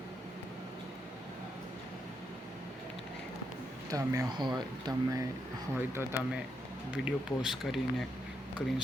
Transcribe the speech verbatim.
તમે હોય તમે હોય તો તમે વિડીયો પોસ્ટ કરીને સ્ક્રીન